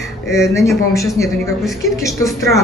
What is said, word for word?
На нее, по-моему, сейчас нету никакой скидки, что странно.